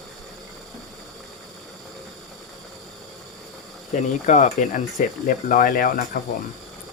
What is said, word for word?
แค่นี้ก็เป็นอันเสร็จเรียบร้อยแล้วนะครับผม